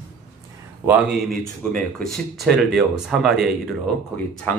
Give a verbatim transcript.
왕이 이미 죽음에 그 시체를 메어 사마리아에 이르러 거기 장